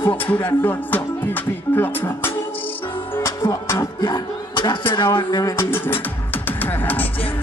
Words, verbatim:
Fuck with that done stuff, P P clock. Fuck up, yeah. That's what I want them to do.